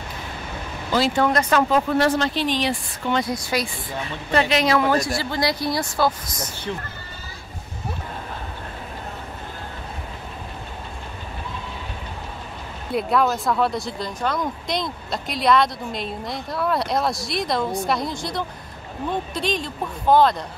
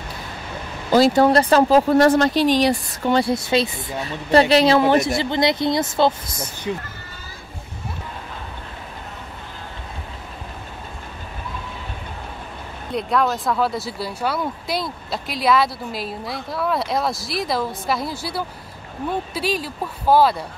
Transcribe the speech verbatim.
Ou então gastar um pouco nas maquininhas, como a gente fez, pra ganhar um monte de bonequinhos fofos. Legal essa roda gigante, ela não tem aquele aro do meio, né? Então ela, ela gira, os carrinhos giram num trilho por fora.